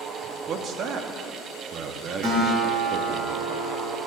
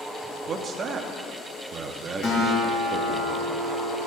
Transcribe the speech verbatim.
What's that? Well, that is